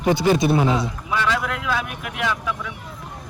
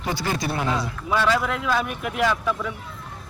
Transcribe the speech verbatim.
पोच करतील म्हणा. मारा बिरायची आम्ही कधी आतापर्यंत